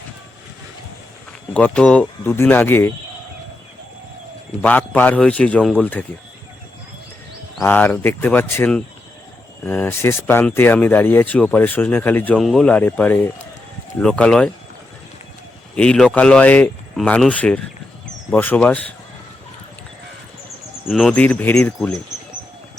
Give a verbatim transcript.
গত দুদিন আগে বাঘ পার হয়েছে জঙ্গল থেকে, আর দেখতে পাচ্ছেন শেষ প্রান্তে আমি দাঁড়িয়ে আছি। ওপারে সজনেখালির জঙ্গল আর এপারে লোকালয়। এই লোকালয়ে মানুষের বসবাস নদীর ভেড়ির কূলে।